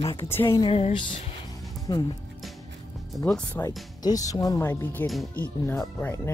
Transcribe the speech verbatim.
My containers, hmm. It looks like this one might be getting eaten up right now.